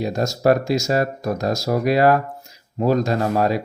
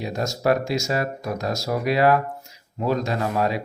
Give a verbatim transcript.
ये दस प्रतिशत तो दस हो गया। मूलधन हमारे